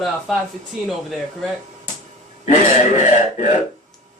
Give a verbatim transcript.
uh, five fifteen over there, correct? Yeah, yeah, yeah.